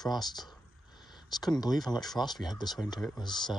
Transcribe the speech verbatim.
Frost. Just couldn't believe how much frost we had this winter. It was uh,